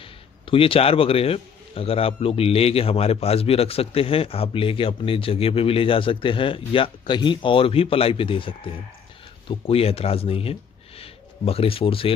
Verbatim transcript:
तो ये चार बकरे हैं, अगर आप लोग ले के हमारे पास भी रख सकते हैं, आप ले के अपनी जगह पे भी ले जा सकते हैं या कहीं और भी पलाई पे दे सकते हैं, तो कोई ऐतराज़ नहीं है। बकरे फोर सेल